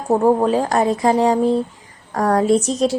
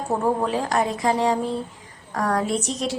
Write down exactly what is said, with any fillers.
করব বলে। আর এখানে আমি লেচি কেটে